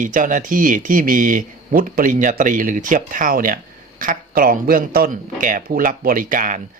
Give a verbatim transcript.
เจ้าหน้าที่ที่มีวุฒิปริญญาตรีหรือเทียบเท่าเนี่ยคัดกรองเบื้องต้นแก่ผู้รับบริการ